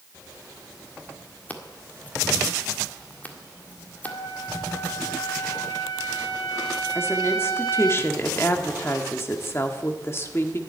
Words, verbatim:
As an institution, it advertises itself with the sweeping